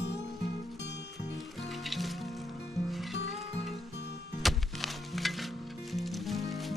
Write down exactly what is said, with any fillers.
(no speech)